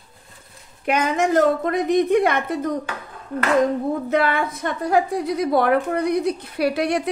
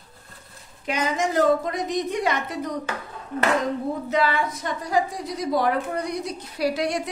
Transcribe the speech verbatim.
কেননা লো করে দিয়েছি যাতে দুধ দেওয়ার সাথে সাথে যদি বড় করে দিয়ে যদি ফেটে যেতে